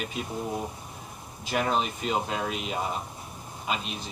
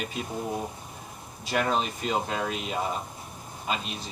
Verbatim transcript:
People generally feel very uh, uneasy.